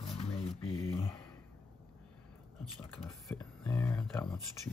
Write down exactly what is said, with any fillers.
maybe that's not going to fit in there. That one's too